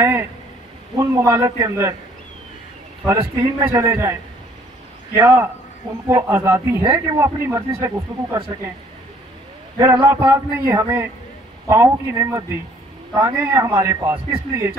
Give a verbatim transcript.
उन ममालिक के अंदर फलस्तीन में चले जाएं, क्या उनको आज़ादी है कि वो अपनी मर्जी से गुफ्तगू कर सकें? फिर अल्लाह पाक ने ये हमें पाँव की नेमत दी, टांगे हैं हमारे पास, किस लिए?